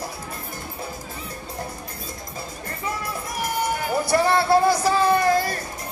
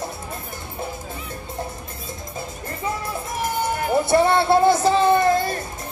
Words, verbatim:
Un ce l'ha con lo stai!